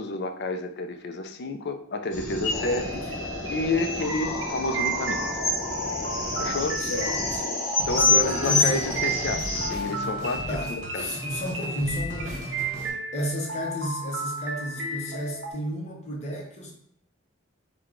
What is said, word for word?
os locais até a defesa cinco, até a defesa sete e aquele famoso grupamento. Fechou? Então agora os locais especiais. São quatro tipos de locais. Só um pouquinho, só um pouquinho. Essas cartas, essas cartas especiais tem uma por deck?